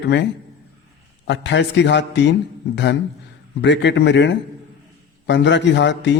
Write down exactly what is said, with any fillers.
में अट्ठाईस की घात तीन धन ब्रैकेट में ऋण पंद्रह की घात तीन